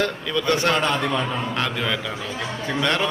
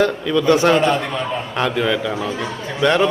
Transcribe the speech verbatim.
ഈ ബുദ്ധ ആദ്യമായിട്ടാണ് ആദ്യമായിട്ടാണ് വേറെ